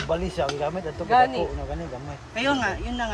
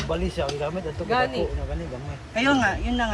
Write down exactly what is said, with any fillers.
balisa ang gamit at ito kita po na gani gamay. Kayo nga, yun na nga.